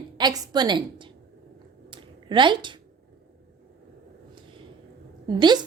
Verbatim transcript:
exponent, right? This